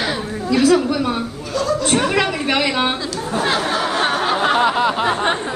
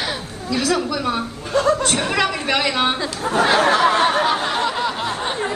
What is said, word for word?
你不是很会吗？全部让给你表演啊！